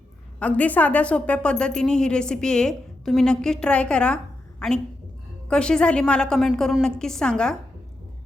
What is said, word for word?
अगदी साध्या सोप्या पद्धतीने ही रेसिपी आहे, तुम्ही नक्कीच ट्राय करा आणि कशी झाली मला कमेंट करून नक्कीच सांगा।